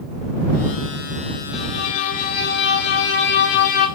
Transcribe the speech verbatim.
(no speech)